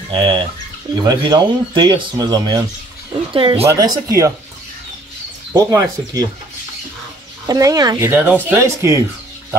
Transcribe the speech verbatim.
É. E vai virar um terço, mais ou menos. Um terço. E vai dar isso aqui, ó. Um pouco mais isso aqui. Também acho. E deve dar uns três queijos.